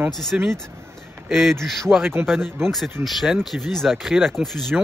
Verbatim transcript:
antisémite et du Shoah et compagnie. Donc c'est une chaîne qui vise à créer la confusion